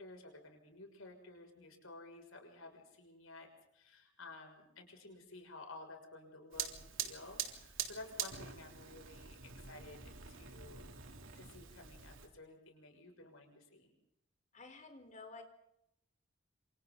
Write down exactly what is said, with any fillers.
characters? Are there gonna be new characters, new stories that we haven't seen yet? Um, interesting to see how all that's going to look and feel. So that's one thing I'm really excited to to see coming up. Is there anything that you've been wanting to see? I had no